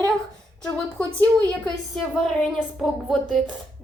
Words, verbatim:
Чи ви б хотіли якесь варення спробувати?